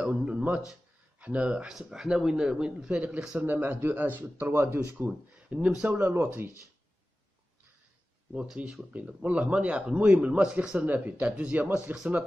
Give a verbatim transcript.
الماتش حنا حنا وين وين الفريق اللي خسرنا معاه دو اش ثلاثة دو شكون؟ النمسا ولا لوطريتش؟ لوطريتش وقيلا والله ماني عاقل. المهم الماتش اللي خسرنا فيه تاع الدوزيام ماتش اللي خسرنا